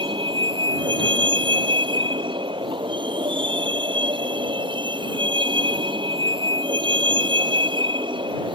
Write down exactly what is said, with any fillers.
(no speech)